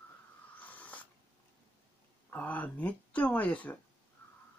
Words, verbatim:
あー、めっちゃうまいです。